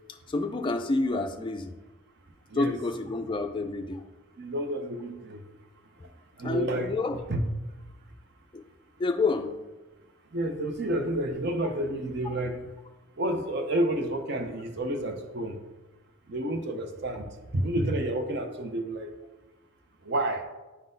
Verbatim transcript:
Some people can see you as lazy just because Yes, you don't go out every day. you don't go every day. And And you like, know, yeah, go on. yes, they'll see that thing like you don't go out every day. They'll like, what's uh, everybody's working and he's always at home. They won't understand. Even the time that you're working at home, they'll be like, why?